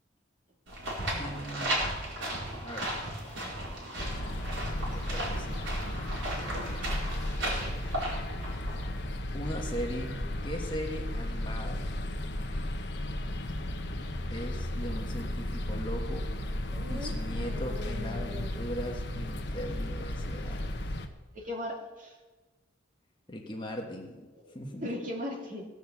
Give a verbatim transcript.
Una serie, ¿qué serie animada es de un científico loco y su nieto en aventuras interdimensionales? ¿De qué va? Ricky Martin. Ricky Martin.